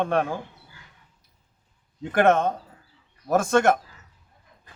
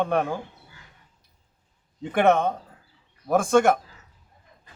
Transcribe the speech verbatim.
ఉన్నాను. ఇక్కడ వరుసగా